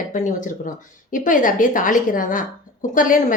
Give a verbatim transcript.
Cut பண்ணி வச்சுருக்குறோம். இப்போ இதை அப்படியே தாளிக்கிறதா தான். குக்கர்லேயே நம்ம